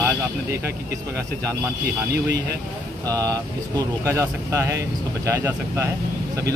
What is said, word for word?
आज आपने देखा कि किस प्रकार से जान माल की हानि हुई है। आ, इसको रोका जा सकता है, इसको बचाया जा सकता है। सभी